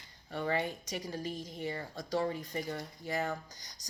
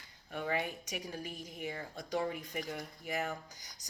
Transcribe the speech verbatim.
All right, taking the lead here, authority figure, yeah. So